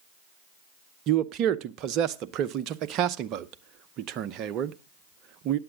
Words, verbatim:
You appear to possess the privilege of the casting vote, returned Hayward. We,